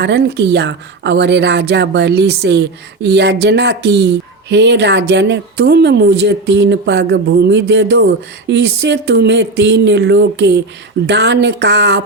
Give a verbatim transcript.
धारण किया और राजा बलि से याचना की, हे राजन, तुम मुझे तीन पग भूमि दे दो, इससे तुम्हें तीन लोक के दान का